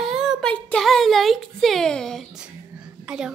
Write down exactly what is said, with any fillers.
Oh, my dad likes it. I don't